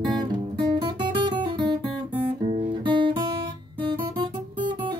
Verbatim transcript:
(no speech)